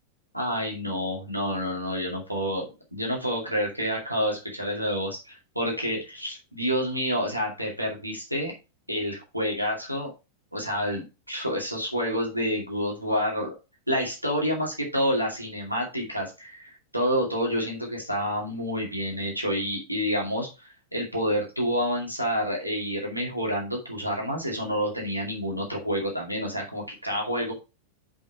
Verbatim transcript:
Ay, no, no, no, no, yo no puedo, yo no puedo creer que acabo de escuchar eso de vos, porque, Dios mío, o sea, te perdiste el juegazo, o sea, el- esos juegos de God of War, la historia más que todo, las cinemáticas, todo, todo, yo siento que estaba muy bien hecho y, y digamos, el poder tú avanzar e ir mejorando tus armas, eso no lo tenía ningún otro juego también, o sea, como que cada juego